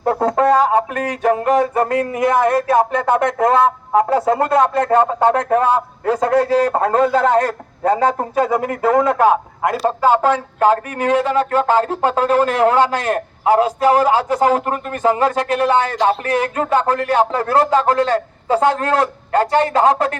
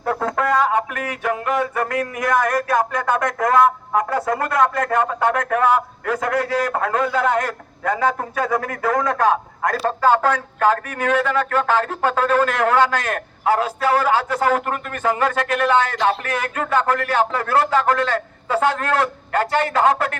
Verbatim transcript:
तर कृपया आपली जंगल जमीन हे आहे ते आपल्या ताब्यात ठेवा, आपला समुद्र आपल्या ताब्यात ठेवा. हे सगळे जे भांडवलदार आहेत यांना तुमच्या जमिनी देऊ नका. आणि फक्त आपण कागदी निवेदन किंवा कागदी पत्र देऊन हे होणार नाहीये. हा रस्त्यावर आज जसा उतरून तुम्ही संघर्ष केलेला आहे, आपली एकजूट दाखवलेली, आपला विरोध दाखवलेला आहे, तसाच विरोध याच्याही दहा पटी